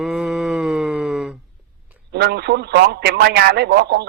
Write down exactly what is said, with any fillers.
อืมหนึ่งศูนย์สองเต็มมายาเลยบอกของ